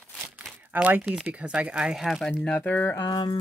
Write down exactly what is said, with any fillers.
I like these because I, I have another um,